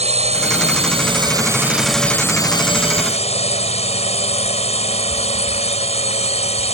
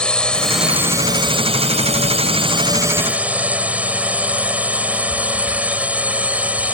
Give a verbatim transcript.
(no speech)